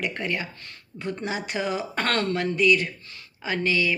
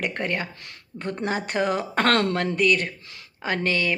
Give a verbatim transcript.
કર્યા ભૂતનાથ મંદિર અને